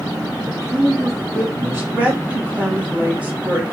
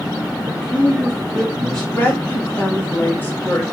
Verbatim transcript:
The coolest, witness, breathtaking cloud flakes were